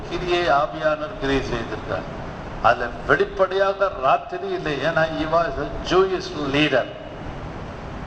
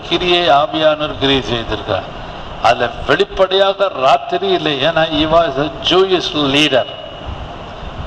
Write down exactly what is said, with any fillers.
கிரியை ஆவியானவர் கிரியை செய்திருக்கார். அதில் வெளிப்படையாக ராத்திரி இல்லை. ஏன்னா he was a Jewish leader.